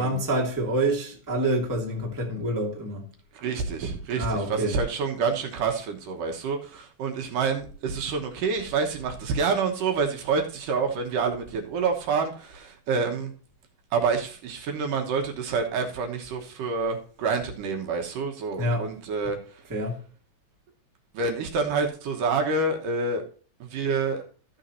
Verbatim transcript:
Mom zahlt für euch alle quasi den kompletten Urlaub immer. Richtig, richtig. Ah, okay. Was ich halt schon ganz schön krass finde, so, weißt du. Und ich meine, es ist schon okay, ich weiß, sie macht das gerne und so, weil sie freut sich ja auch, wenn wir alle mit ihr in Urlaub fahren. Ähm, aber ich, ich finde, man sollte das halt einfach nicht so für granted nehmen, weißt du. So. Ja. Und äh, fair. Wenn ich dann halt so sage, äh, wir